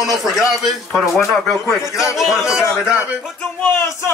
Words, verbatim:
No for grave. Put a one up real quick. Put the ones up. Put the ones up.